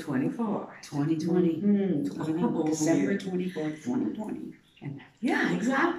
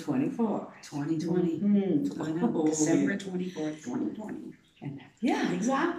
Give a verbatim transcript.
twenty-four. twenty twenty. Mm-hmm. December twenty-fourth, twenty twenty. And yeah, exactly.